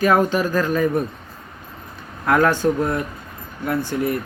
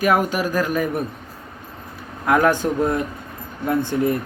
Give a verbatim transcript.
ते अवतार धरलाय बघ, आला सोबत गांसले